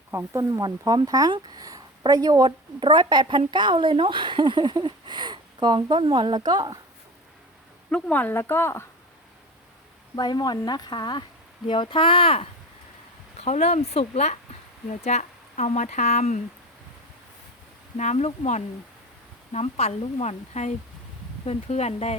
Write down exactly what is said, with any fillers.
ของต้นหม่อนพร้อมทั้งประโยชน์ร้อยแปดพันเก้าเลยเนาะ ของต้นหม่อนแล้วก็ลูกหม่อนแล้วก็ใบหม่อนนะคะเดี๋ยวถ้าเขาเริ่มสุกละเดี๋ยวจะเอามาทำน้ำลูกหม่อนน้ำปั่นลูกหม่อนให้เพื่อนๆได้